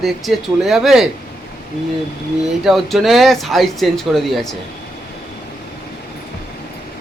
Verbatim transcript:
দেখছে চলে যাবে, এইটা ওর জন্যে সাইজ চেঞ্জ করে দিয়েছে।